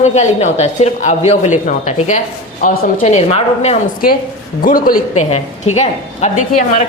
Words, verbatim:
क्या लिखना होता है, सिर्फ अवयव को लिखना होता है, ठीक है। और समुच्चय निर्माण रूप में हम उसके गुण को लिखते हैं, ठीक है। अब देखिए हमारा